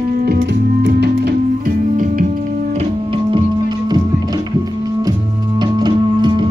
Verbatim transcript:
(no speech)